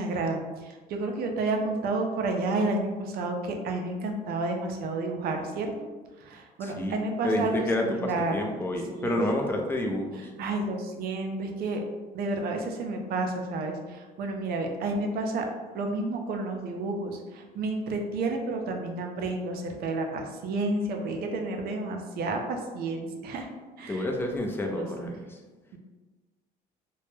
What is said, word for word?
agrada. Yo creo que yo te había contado por allá el año pasado que a mí me encantaba demasiado dibujar, ¿cierto? Bueno, a mí Sí, me me pasa dijiste algo que era tu similar. pasatiempo, y, pero no me Sí. mostraste dibujos. Ay, lo siento, es que de verdad a veces se me pasa, ¿sabes? Bueno, mira, ve, a mí me pasa lo mismo con los dibujos. Me entretiene, pero también aprendo acerca de la paciencia, porque hay que tener demasiada paciencia. Te voy a ser sincero, Entonces, Doranis.